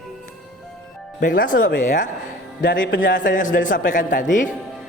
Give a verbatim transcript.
Baiklah sobat B ya, dari penjelasan yang sudah disampaikan tadi,